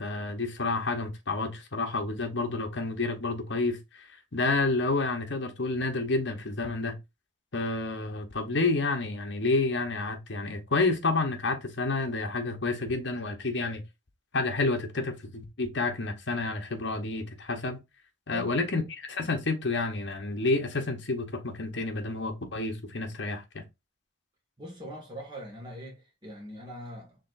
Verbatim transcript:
فدي الصراحة حاجة ما تتعوضش صراحة، وبالذات برضو لو كان مديرك برضو كويس. ده اللي هو يعني تقدر تقول نادر جدا في الزمن ده. ف... طب ليه يعني يعني ليه يعني قعدت؟ يعني كويس طبعا انك قعدت سنة، ده حاجة كويسة جدا، واكيد يعني حاجة حلوة تتكتب في السي في بتاعك انك سنة يعني خبرة، دي تتحسب. آه، ولكن ليه اساسا سيبته يعني؟ يعني ليه اساسا تسيبه تروح مكان تاني بدل ما هو كويس وفي ناس تريحك يعني؟ بص، هو انا بصراحه يعني انا ايه، يعني انا